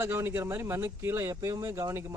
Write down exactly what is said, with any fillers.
கவனிக்கிற மாதிரி மண்ணுக்கு கீழே எப்பயுமே கவனிக்க